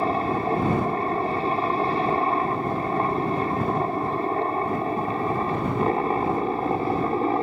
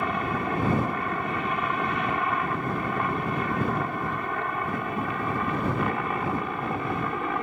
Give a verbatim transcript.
(no speech)